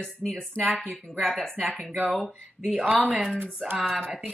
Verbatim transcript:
just need a snack, you can grab that snack and go. The almonds, um, I think